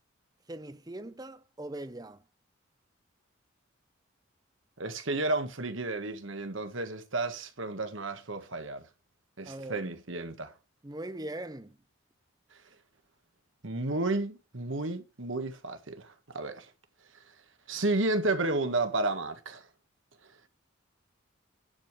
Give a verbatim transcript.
¿Cenicienta o Bella? Es que yo era un friki de Disney, entonces estas preguntas no las puedo fallar. A Es ver, Cenicienta. muy bien. Muy, muy, muy fácil. A ver. Siguiente pregunta para Marc.